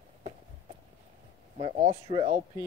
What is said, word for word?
my Austria Alpine